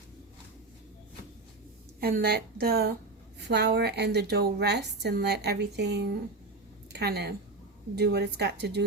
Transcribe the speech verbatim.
and let the flour and the dough rest and let everything kind of do what it's got to do.